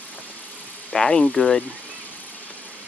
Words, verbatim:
Batting good.